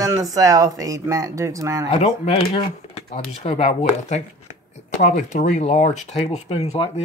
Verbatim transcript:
In the South, eat Duke's mayonnaise. I don't measure. I just go by weight. I think probably three large tablespoons like this.